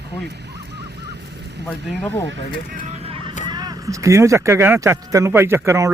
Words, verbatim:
ਕੋਈ ਵੱਜਦੇ ਦਾ ਭੋਗ ਪੈ ਗਿਆ। ਕਿਹਨੂੰ ਚੱਕਰ ਕਹਿਣਾ? ਚੱਕ ਤੈਨੂੰ ਭਾਈ ਚੱਕਰ ਆਉਣ